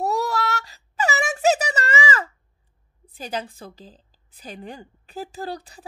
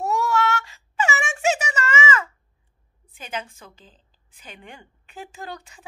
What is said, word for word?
우와, 파랑새잖아. 새장 속에 새는 그토록 찾아